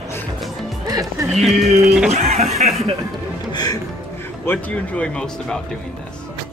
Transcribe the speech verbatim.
You. What do you enjoy most about doing this?